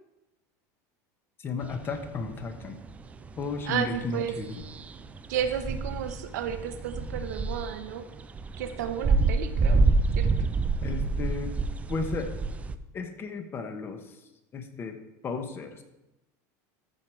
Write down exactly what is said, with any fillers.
Se llama Attack on Titan o Ah, sí, Shingeki no pues, Kyojin. que es así como s- ahorita está súper de moda, ¿no? Que está una peli, creo, ¿cierto? Este, pues eh, es que para los este, posers